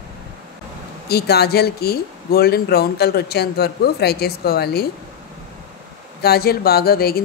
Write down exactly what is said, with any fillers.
ఈ కాజల్కి golden brown colour వచ్చేంత వరకు ఫ్రై చేసుకోవాలి. కాజల్ బాగా వేగిన